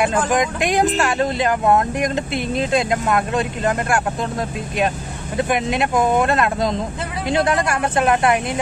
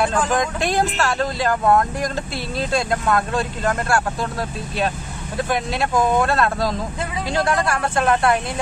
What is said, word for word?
എവിടെയും സ്ഥലമില്ല. വണ്ടി അങ്ങോട്ട് തീങ്ങിയിട്ട് എന്റെ മകൾ ഒരു കിലോമീറ്റർ അപ്പുറത്തോട്ട് നിർത്തിയിരിക്കുക. ഒരു പെണ്ണിനെ പോലെ നടന്നു വന്നു. പിന്നെ ഇതാണ് കാമർച്ചള്ളാട്ട. അതിനില്ല